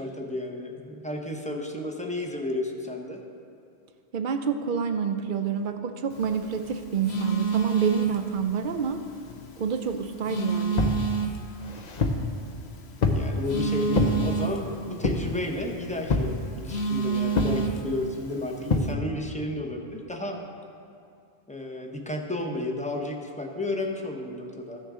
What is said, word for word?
Tabii yani. Herkes savuşturmasına niye izin veriyorsun sen de? Ya ben çok kolay manipüle oluyorum. Bak o çok manipülatif bir insandı. Tamam benim de hatam var ama o da çok ustaydı yani. Yani bu bir şey değil. O zaman bu tecrübeyle giderken ilişkinde veya kolektif yönetimde artık insanla ilişkilerinde olabilir. Daha e, dikkatli olmayı, daha objektif bakmayı öğrenmiş oldum bu noktada.